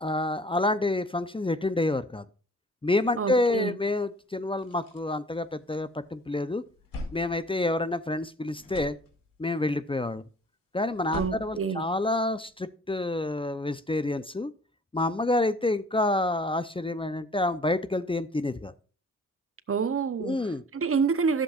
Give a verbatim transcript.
ఆహ్, అలాంటి functions attend అయ్యేవారు కాదు. మేమంటే ఓకే. మేము చిన్నవాళ్ళం మాకు అంతగా పెద్దగా పట్టింపు లేదు. మేమైతే ఎవరైనా ఫ్రెండ్స్ పిలిస్తే మేము వెళ్ళిపోయేవాళ్ళం. కానీ మా నాన్నగారు వాళ్ళు ఓకే. చాలా స్ట్రిక్ట్ వెజిటేరియన్సు. మా అమ్మగారైతే ఇంకా ఆశ్చర్యం ఏంటంటే ఆమె బయటికెళ్తే ఏం తినేది కాదు. ఓహ్! హ్మ్. అంటే ఎందుకని